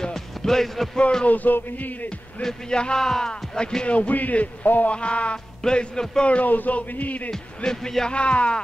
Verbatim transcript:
Blazing infernos overheated, lifting your high like getting weeded. All high, blazing infernos overheated, lifting your high.